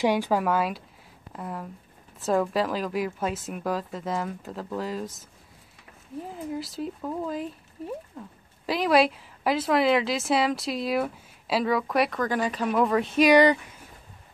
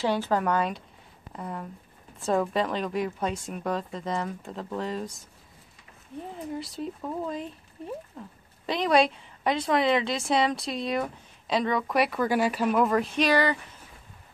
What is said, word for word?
changed my mind. Um, so Bentley will be replacing both of them for the blues. Yeah, you're a sweet boy. Yeah. But anyway, I just wanted to introduce him to you. And real quick, we're going to come over here